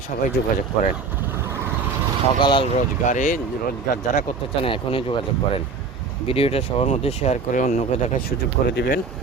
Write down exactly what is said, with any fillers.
সবাই যোগাযোগ করেন। হকালাল রোজগারে রোজগার যারা করতে চান এখনই যোগাযোগ করেন। ভিডিওটা সবার মধ্যে শেয়ার করে অন্যকে দেখার সুযোগ করে দিবেন।